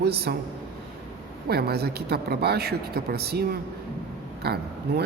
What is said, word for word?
posição. Ué, mas aqui tá para baixo, aqui tá para cima. Cara, não é